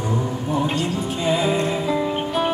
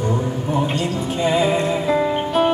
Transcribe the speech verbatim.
부모님께